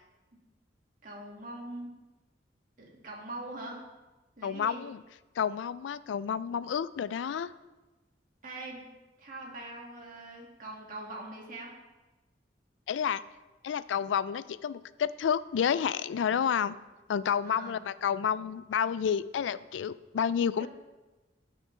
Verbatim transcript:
Cầu mong. Cầu mong hả? Cầu mong. Cầu mong á, cầu mong mong ước rồi đó. Ê, how about uh, còn cầu vồng thì sao? Ấy là ấy là cầu vồng nó chỉ có một cái kích thước giới hạn thôi đúng không? Còn cầu mong là mà cầu mong bao gì ấy là kiểu bao nhiêu cũng